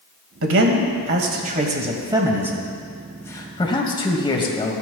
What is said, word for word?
Again, as to traces of feminism, perhaps two years ago,